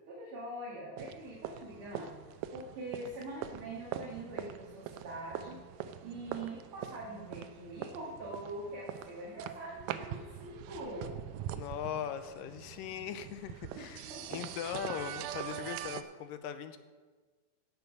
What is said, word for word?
Joia, é isso, tá ligando? Porque semana que vem eu tô indo aí pra sua cidade e o passarinho veio aqui e contou que é o seu aniversário de vinte e cinco. Nossa, sim. Então, fazer aniversário, completar vinte